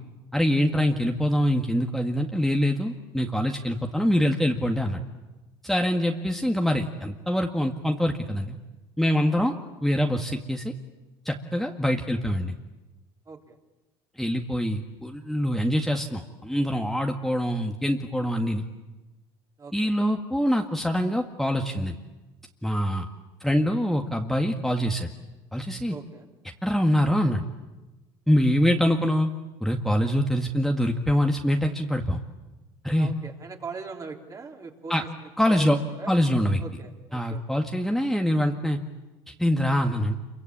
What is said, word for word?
"అరె! ఏంట్రా ఇంకెళ్ళిపోదాం ఇంకెందుకు అది ఇది" అంటే, "లేదు లేదు నేను కాలేజ్‌కెళ్ళిపోతాను. మీరెళ్తే ఎళ్ళిపోండి" అన్నాడు. సరే అని జెప్పేసి ఇంక మరి ఎంతవరకు అంత కొంతవరకే కదండీ. మేమందరం వేరే బస్ ఎక్కేసి చక్కగా బయటికెళ్ళిపోయామండి. ఓకే. ఎళ్ళిపోయి ఫుల్లు ఎంజాయ్ చేస్తున్నాం. అందరం ఆడుకోవడం, గెంతుకోవడం అన్నీని. ఓకే. ఈలోపు నాకు సడెన్‌గా ఒక కాలొచ్చిందండి. మా ఫ్రెండు ఒక అబ్బాయి కాల్ చేశాడు. కాల్ చేసి, ఓకే. "ఎక్కడ్రా ఉన్నారు" అన్నాడు. మేమేటనుకున్నాం, ఒరేయ్! కాలేజులో తెలిసిపోయిందా దొరికిపోయాం అనేసి మేము టెన్షన్ పడిపోయాం. అరే! ఓకే. ఆయన కాలేజ్‌లో ఉన్న వ్యక్తా? మీరు ఫోను ఆ! చేసింది కాలేజ్‌లో, కాలేజ్‌లో ఉన్నాడా? కాలేజ్‌లో ఉన్న వ్యక్తి. ఓకే. ఆ! ఓకే. కాల్ చేయగానే నేను వెంటనే "ఏమైందిరా" అన్నానండి.